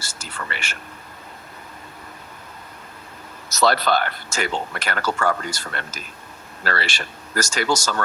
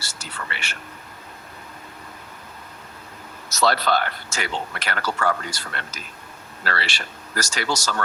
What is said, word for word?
deformation. Slide five, Table, Mechanical Properties from M D. Narration. This table summarizes